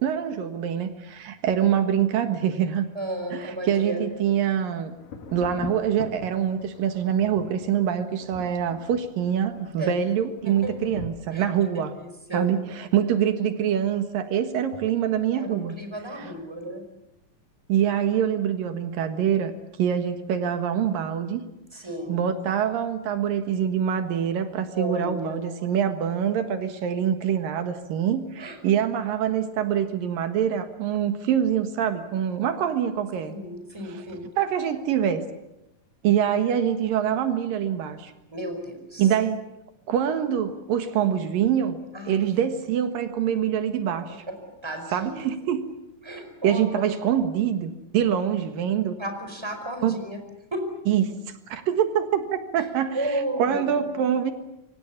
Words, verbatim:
Não era um jogo bem, né, era uma brincadeira Hã, que a gente imagino. tinha lá na rua, já eram muitas crianças na minha rua, eu cresci num bairro que só era fusquinha, Sei. velho e muita criança, na Que rua, sabe. delícia. Muito grito de criança, esse era o clima da minha Era o rua. clima da rua, né. E aí eu lembro de uma brincadeira que a gente pegava um balde, Sim. botava um taburetezinho de madeira pra segurar o Olha. balde, assim, meia banda, pra deixar ele inclinado, assim, e amarrava nesse taburetinho de madeira um fiozinho, sabe, um uma cordinha qualquer, Sim, sim, sim. a que a gente tivesse. E aí a gente jogava milho ali embaixo. Meu E Deus. daí, quando os pombos vinham, eles Ah. desciam pra ir comer milho ali de baixo, sabe. Tadinho. E a gente estava Oh. escondido, de longe, vendo. Pra puxar a Quan cordinha. Isso. Quando Oh. o pombo